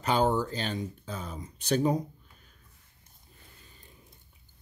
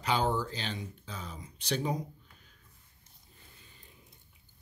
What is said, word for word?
power and um, signal.